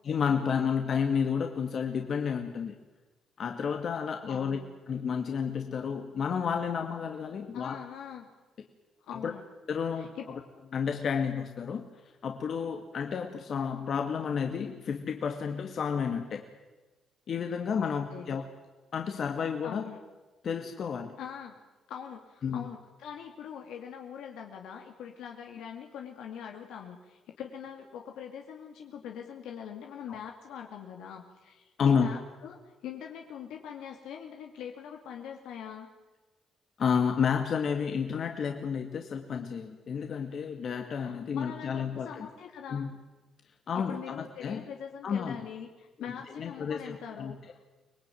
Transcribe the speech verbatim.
ఇది మన ప మన టైం మీద గూడా కొన్నిసార్లు డిపెండ్ అయి ఉంటుంది. ఆ తర్వాత అలా ఎవరి అవును. మనకి మంచిగా అనిపిస్తారో మనం వాళ్ళని నమ్మగలగాలి. ఆ! వా ఆ! అప్పుడు అవును. ఇద్దరు ఇప్ ఒక అండర్‌స్టాండింగ్‌కొస్తారు. అప్పుడు అంటే అప్పుడు సా ప్రాబ్లమ్ అనేది యాభై శాతం సాల్వ్ అయినట్టే. ఈ విధంగా మనం ఎవ్ అంటే సర్వైవ్ గూడా అవును. తెలుసుకోవాలి. ఆ! అవును. హ్మ్. అవును. కానీ ఇప్పుడు ఏదైనా ఊరెళ్తాం కదా! ఇప్పుడు ఇట్లాగా ఇయన్నీ కొన్ని కొన్ని అడుగుతాము. ఎక్కడికన్నా ఒక ప్రదేశం నుంచి ఇంకో ప్రదేశంకెళ్ళాలంటే మనం మ్యాప్స్ వాడతాం గదా! ఈ అవును. మ్యాప్స్ ఇంటర్నెట్ ఉంటే పనిచేస్తాయా? ఇంటర్నెట్ లేకుండా కూడా పనిచేస్తాయా? ఆ! మ్యాప్స్ అనేవి ఇంటర్నెట్ లేకుండా అయితే అస్సలు పనిచేయవు. ఎందుకంటే డేటా అనేది మనకి చాలా మరలాంటప్పుడు ఇంపార్టెంట్. సమస్యే కదా! హ్మ్. అవును. ఇప్పుడు మీరు సమస్యే. తెలియని అవునవును. ప్రదేశంకెళ్ళాలి. మ్యాప్స్‌ని తెలియని నమ్ముకొనెళ్తారు. ప్రదేశంకెళ్ళాలంటే